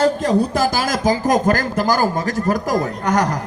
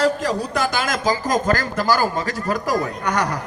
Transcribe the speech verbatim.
કે હુતા ટાણે પંખો ફરે તમારો મગજ ફરતો હોય.